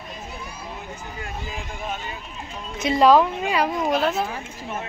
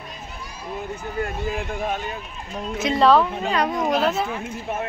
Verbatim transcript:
चिल्लाओ नहीं, हमें बोला था।